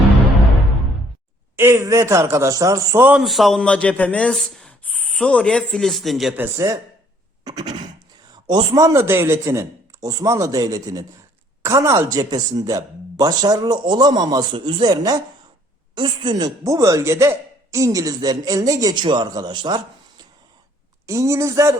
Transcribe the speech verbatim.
Evet arkadaşlar, son savunma cephemiz Suriye-Filistin cephesi. Osmanlı Devleti'nin Osmanlı Devleti'nin Kanal cephesinde başarılı olamaması üzerine üstünlük bu bölgede İngilizlerin eline geçiyor arkadaşlar. İngilizler